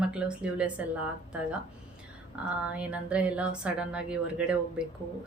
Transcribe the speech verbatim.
ಮಕ್ಕಳು ಸ್ಲೀವ್ಲೆಸ್ ಎಲ್ಲ ಹಾಕಿದಾಗ ಏನಂದರೆ ಎಲ್ಲ ಸಡನ್ನಾಗಿ ಹೊರಗಡೆ ಹೋಗಬೇಕು,